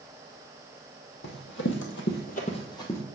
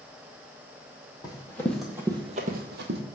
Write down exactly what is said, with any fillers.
(no speech)